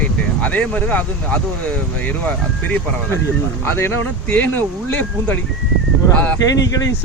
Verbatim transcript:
அதே மாதிரிதான் அது அது ஒரு எருவா பெரிய பறவை. அது என்ன தேனை உள்ளே பூந்தடிக்கும். தேனீக்களையும்